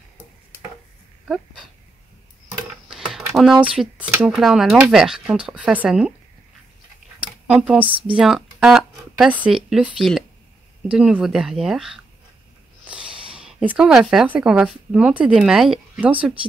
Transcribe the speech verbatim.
Hop. On a ensuite, donc là on a l'envers contre face à nous. On pense bien à passer le fil de nouveau derrière. Et ce qu'on va faire, c'est qu'on va monter des mailles dans ce petit